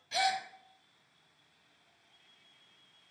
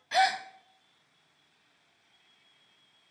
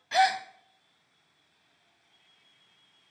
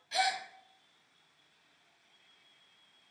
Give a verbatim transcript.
(no speech)